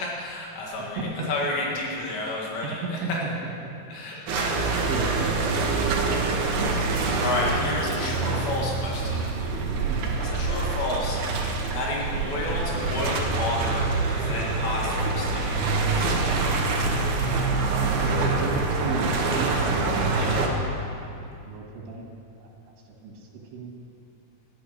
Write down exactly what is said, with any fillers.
I thought we, I thought we were getting deeper there. I was ready. All right, here's a true or false question. It's a true or false. Adding oil to boiled water then causes roasting. No, for that, that's definitely sticking.